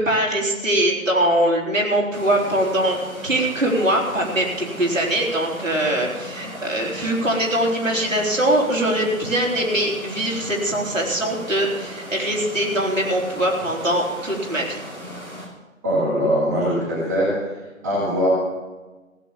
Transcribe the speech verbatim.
Pas rester dans le même emploi pendant quelques mois, pas même quelques années. Donc, euh, euh, vu qu'on est dans l'imagination, j'aurais bien aimé vivre cette sensation de rester dans le même emploi pendant toute ma vie. Oh là là, moi je préfère avoir